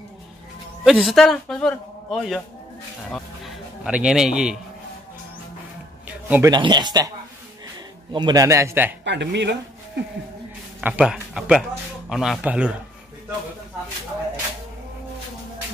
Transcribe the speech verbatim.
Eh disetel Mas Pur. Oh iya. Nah. Mari ngene iki. Ngombenane es teh. Ngombenane es teh. Pandemi lho. Abah, abah, ono abah lur.